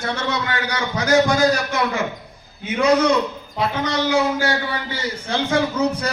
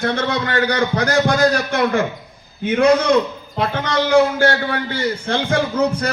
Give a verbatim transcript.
చంద్రబాబు నాయుడు గారు పదే పదే చెప్తా ఉంటారు. ఈరోజు పట్టణాల్లో ఉండేటువంటి సెల్ఫ్ హెల్ప్ గ్రూప్స్